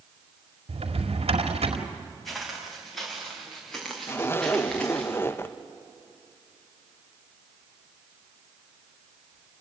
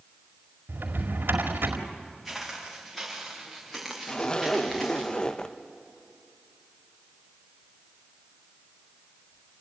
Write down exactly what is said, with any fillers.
(no speech)